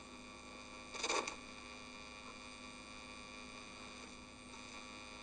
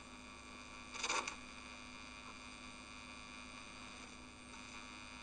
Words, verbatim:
(no speech)